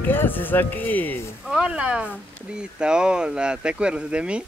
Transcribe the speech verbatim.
¿Qué haces aquí? Hola. Rita, hola. ¿Te acuerdas de mí?